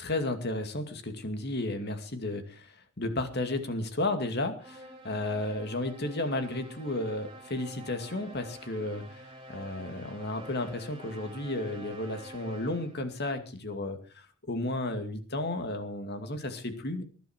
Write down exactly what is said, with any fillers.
très intéressant tout ce que tu me dis et merci de de partager ton histoire déjà. Heu, j'ai envie de te dire malgré tout, heu, félicitations parce que, heu, on a un peu l'impression qu'aujourd'hui, heu, les relations longues comme ça qui durent, heu, au moins, heu, huit ans, heu, on a l'impression que ça se fait plus